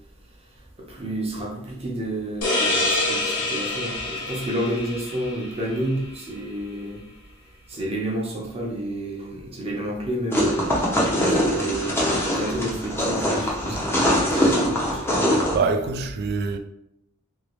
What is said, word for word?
plus, ce sera compliqué de, de, de, de, de je pense que l'organisation, le planning, c'est, c'est l'élément central et c'est l'élément clé même. Bah écoute, je suis...